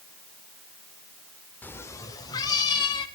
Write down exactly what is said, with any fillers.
(no speech)